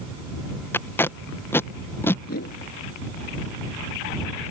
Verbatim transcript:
(no speech)